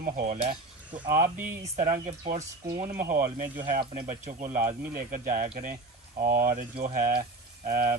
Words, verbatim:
माहौल है, तो आप भी इस तरह के पुरसकून माहौल में जो है अपने बच्चों को लाजमी लेकर जाया करें। और जो है